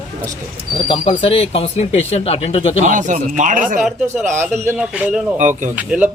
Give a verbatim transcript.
ಅಷ್ಟೇ. ಅಂದ್ರೆ compulsory counselling patient attender ಜೊತೆ ಮಾಡ್ತೀವಿ ಸರ್. ಮಾಡ್ತೀವಿ ಸರ್. ಆಡಲ್ಲೇನೋ ಕೊಡಲ್ಲೇನೋ. Okay okay. ಎಲ್ಲ